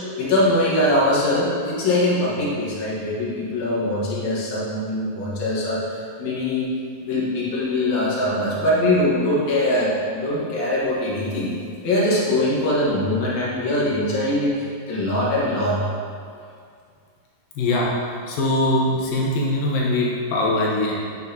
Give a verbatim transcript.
without knowing uh, ourselves. It's like in public place, right? Maybe people are watching us, someone will watch us, or many will people will uh, surround us, but we don't don't, uh, don't care about anything. We are just going for the moment and we are enjoying it a lot and lot. Yeah. So same thing, you know, when we eat pav bhaji